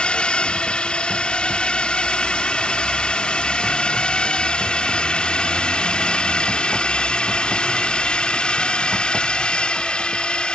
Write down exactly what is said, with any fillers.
(no speech)